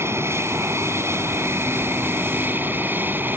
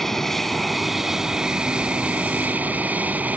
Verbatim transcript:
(no speech)